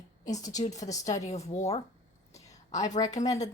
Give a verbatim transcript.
Institute for the Study of War. I've recommended